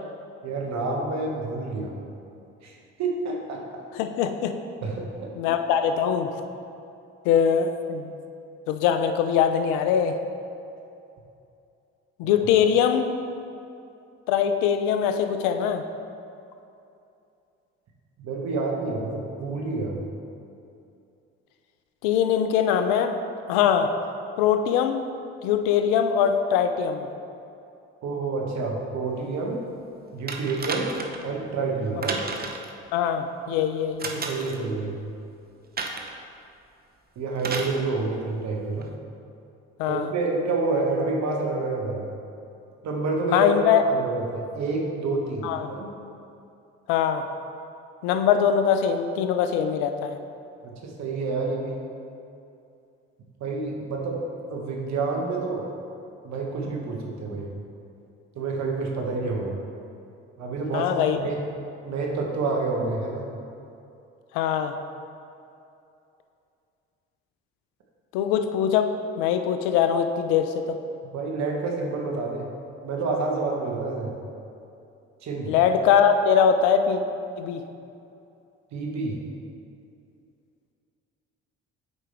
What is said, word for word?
यार नाम मैं भूल गया। मैं बता देता हूँ कि रुक जा, मेरे को भी याद नहीं आ रहे। ड्यूटेरियम ट्राइटेरियम ऐसे कुछ है ना। मेरे को याद नहीं, भूल गया। तीन इनके नाम है, हाँ, प्रोटियम, ड्यूटेरियम और ट्राइटियम। ओहो अच्छा, प्रोटियम, ड्यूटेरियम और ट्राइटियम। हाँ ये ये ये ये हाइड्रोजन तो टाइप का। हाँ इसमें इनका वो है एटॉमिक मास अलग अलग होता है, नंबर तो हाँ इनका एक दो तीन। हाँ हाँ नंबर दोनों का सेम, तीनों का सेम ही रहता है। अच्छा सही है यार ये भी भाई, मतलब विज्ञान में तो भाई कुछ भी पूछ सकते हैं भाई, तुम्हें कभी कुछ पता ही नहीं होगा। अभी तो बहुत हाँ भाई नए तत्व आ गए होंगे है ना। हाँ तू कुछ पूछ, अब मैं ही पूछे जा रहा हूँ इतनी देर से। तो भाई लेड का सिंबल बता दे, मैं तो आसान सवाल पूछ रहा था। लेड का तेरा होता है पी बी। P B